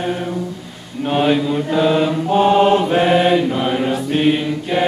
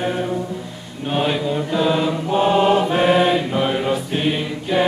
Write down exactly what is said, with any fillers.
Noi mutăm poveri, noi rostim